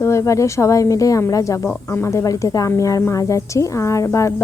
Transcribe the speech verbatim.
তো এবারে সবাই মিলে আমরা যাব, আমাদের বাড়ি থেকে আমি আর মা যাচ্ছি, আর